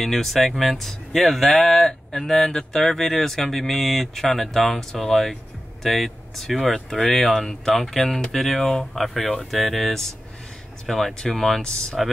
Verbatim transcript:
A new segment. Yeah, that, and then the third video is gonna be me trying to dunk, so like day two or three on dunking video. I forget what day it is. It's been like two months. I've been